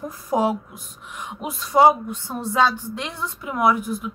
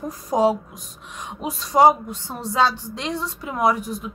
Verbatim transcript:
com fogos. Os fogos são usados desde os primórdios do